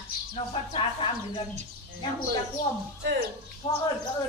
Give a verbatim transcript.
น้องพัดษาสามเดือนยังหูจะคว่ำเออพ่อเอิญก็เอิญ